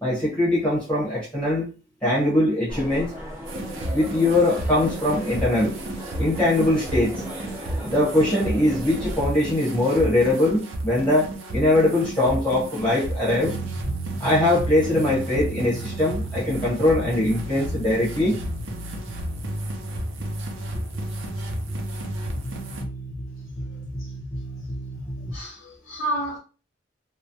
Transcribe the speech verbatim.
My security comes from external, tangible achievements. With your comes from internal, intangible states. The question is which foundation is more reliable when the inevitable storms of life arrive. I have placed my faith in a system I can control and influence directly.